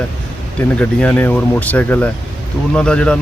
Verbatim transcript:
ਤਿੰਨ ਗੱਡੀਆਂ ਨੇ ਔਰ ਮੋਟਰਸਾਈਕਲ ਹੈ, ਤੇ ਉਹਨਾਂ ਦਾ ਜਿਹੜਾ